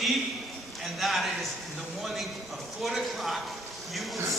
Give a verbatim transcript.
And that is in the morning of four o'clock, you will